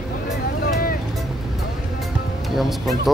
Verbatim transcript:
Íbamos con todo.